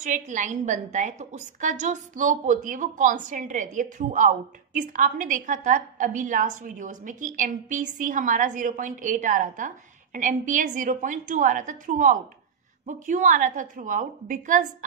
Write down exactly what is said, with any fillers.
Straight line बनता है तो उसका जो स्लोप होती है वो कांस्टेंट रहती है थ्रू आउट। इस आपने देखा था अभी लास्ट वीडियोस में कि एमपीसी हमारा ज़ीरो पॉइंट एट आ रहा था and MPS zero point two आ रहा था थ्रू आउट। वो क्यों आ रहा था थ्रू आउट? बिकॉज